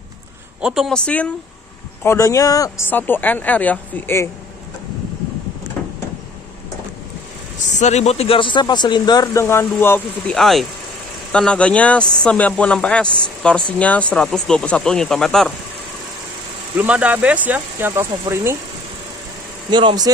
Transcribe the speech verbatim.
Untuk mesin kodenya satu N R ya, V E. seribu tiga ratus cc empat silinder dengan dua V V T i. Tenaganya sembilan puluh enam P S, torsinya seratus dua puluh satu Newton meter. Belum ada A B S ya di atas motor ini. Ini ROM